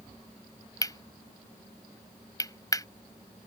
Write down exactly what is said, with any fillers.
(no speech)